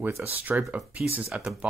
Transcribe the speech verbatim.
with a stripe of pieces at the bottom